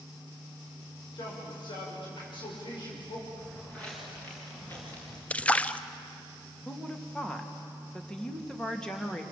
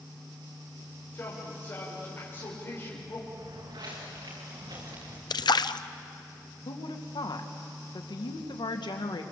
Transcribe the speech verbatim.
Self-savage exaltation. Who would have thought that the youth of our generation